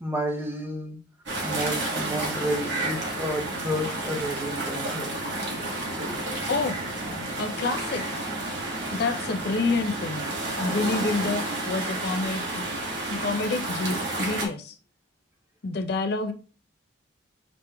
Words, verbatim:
Mild Montreal is uh, just a radiant pencil. Oh, a classic. That's a brilliant film. Billy Wilder was a comic, comedic ge- genius. The dialogue